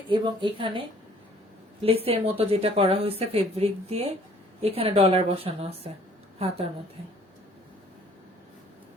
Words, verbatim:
এবং এখানে লেসের মতো যেটা করা হয়েছে ফেব্রিক দিয়ে, এখানে ডলার বসানো আছে হাতার মধ্যে।